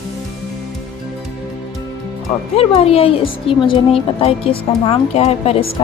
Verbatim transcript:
और फिर बारी आई इसकी, मुझे नहीं पता है कि इसका नाम क्या है, पर इसका